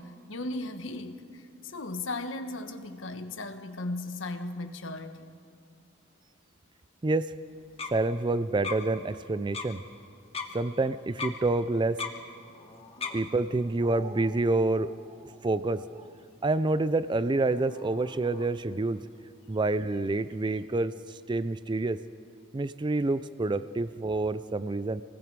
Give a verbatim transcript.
newly awake. So silence also beca- itself becomes a sign of maturity. Yes, silence works better than explanation. Sometimes, if you talk less, people think you are busy or focused. I have noticed that early risers overshare their schedules, while late wakers stay mysterious. Mystery looks productive for some reason.